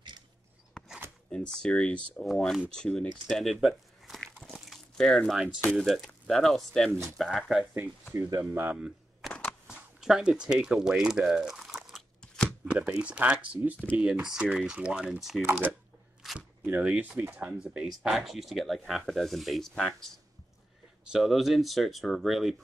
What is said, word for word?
in Series one, two, and Extended. But bear in mind, too, that that all stems back, I think, to them um, trying to take away the the base packs. It used to be in Series one and two that, you know, there used to be tons of base packs. You used to get like half a dozen base packs. So those inserts were really